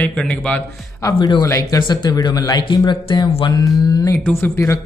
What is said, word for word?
करने के बाद आप वीडियो को लाइक कर सकते हैं। वीडियो में लाइक ही रखते हैं वन नहीं टू फिफ्टी रख